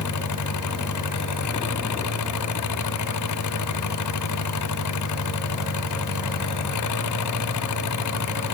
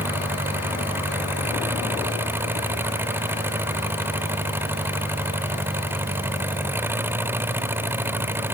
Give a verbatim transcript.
(no speech)